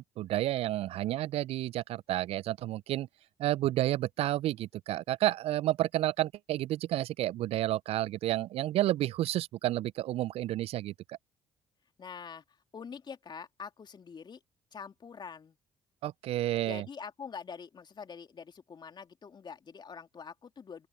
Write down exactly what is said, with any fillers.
budaya yang hanya ada di Jakarta, kayak contoh mungkin, eee, budaya Betawi gitu, Kak. Kakak, eee, memperkenalkan kayak gitu juga nggak sih, kayak budaya lokal gitu yang yang dia lebih khusus bukan lebih ke umum ke Indonesia gitu, Kak? Nah, unik ya Kak, aku sendiri campuran. Oke. Jadi aku nggak dari maksudnya dari dari suku mana gitu, enggak. Jadi orang tua aku tuh dua